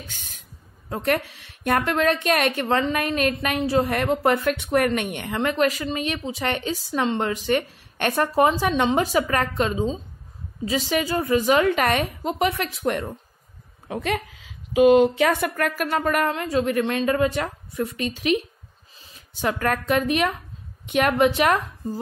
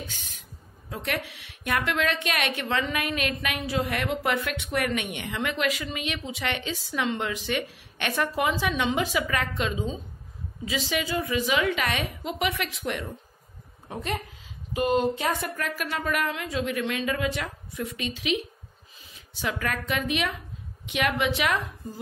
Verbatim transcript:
Okay okay? यहाँ पे बेटा क्या है कि वन नाइन एट नाइन जो है वो परफेक्ट स्क्वायर नहीं है। हमें क्वेश्चन में ये पूछा है इस नंबर से ऐसा कौन सा नंबर सब्ट्रैक्ट कर दूं जिससे जो रिजल्ट आए वो परफेक्ट स्क्वायर हो। Okay okay? तो क्या सब्ट्रैक्ट करना पड़ा हमें, जो भी रिमाइंडर बचा फिफ्टी थ्री सब्ट्रैक्ट कर दिया, क्या बचा